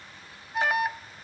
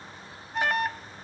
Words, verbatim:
(no speech)